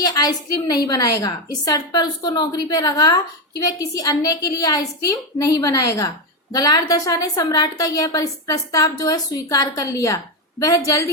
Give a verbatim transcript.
ये आइसक्रीम नहीं बनाएगा। इस शर्त पर उसको नौकरी पे लगा कि वह किसी अन्य के लिए आइसक्रीम नहीं बनाएगा। गलार दशा ने सम्राट का यह प्रस्ताव जो है स्वीकार कर लिया। वह जल्द